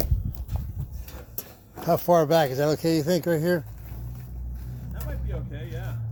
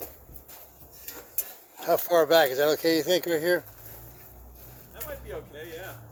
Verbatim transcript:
How far back? Is that okay, you think, right here? That might be okay, yeah.